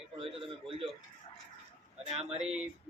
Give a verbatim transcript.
પણ હોય તો તમે બોલજો. અને આ મારી